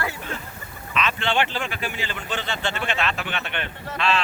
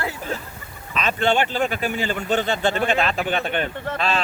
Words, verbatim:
आपल्याला वाटलं बरं का कमी नेलं पण बरं जात जाते बघा आता बघा आता कळलं. हा